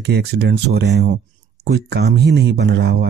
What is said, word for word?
के एक्सीडेंट्स हो रहे हो, कोई काम ही नहीं बन रहा हो